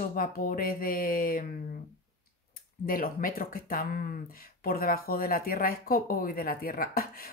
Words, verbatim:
vapores de, de los metros que están por debajo de la Tierra, es como, uy, de la Tierra,